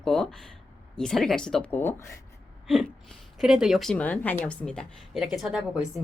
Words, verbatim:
없고 이사를 갈 수도 없고 그래도 욕심은 한이 없습니다. 이렇게 쳐다보고 있습니다.